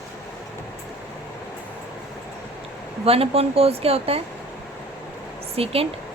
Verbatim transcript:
one upon कोस क्या होता है, सीकेंट